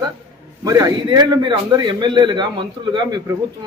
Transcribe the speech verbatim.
మరి ఐదేళ్లు మీరు అందరూ ఎమ్మెల్యేలుగా మంత్రులుగా మీ ప్రభుత్వం